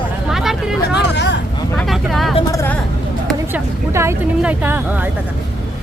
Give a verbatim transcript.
ಮಾತಾಡ್ತೀರಾ ಮಾತಾಡ್ತೀರಾ ಒಂದು ನಿಮಿಷ. ಊಟ ಆಯ್ತು, ನಿಮ್ದು ಆಯ್ತಾ?